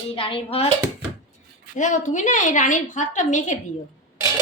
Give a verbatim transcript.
এই রানীর ভাত দেখো, তুমি না এই রানীর ভাতটা মেখে দিও,